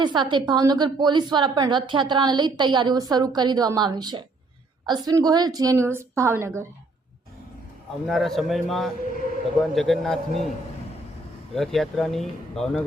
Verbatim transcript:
સાથે ભાવનગર પોલીસ દ્વારા પણ રથયાત્રાને લઈ તૈયારીઓ શરૂ કરી દેવામાં આવી છે। અશ્વિન ગોહેલ, જે ન્યૂઝ, ભાવનગર। આવનારા સમયમાં ભગવાન જગન્નાથની રથયાત્રાની ભાવનગર